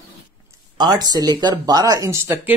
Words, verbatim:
आठ से लेकर बारह इंच तक के